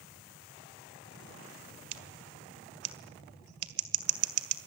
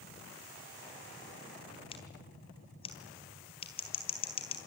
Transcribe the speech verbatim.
(no speech)